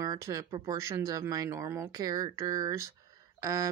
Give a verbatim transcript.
to proportions of my normal characters. Uh,